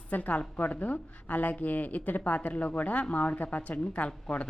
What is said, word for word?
అస్సలు కలపకూడదు. అలాగే ఇత్తడి పాత్రలో కూడా మామిడికాయ పచ్చడిని కలపకూడదు.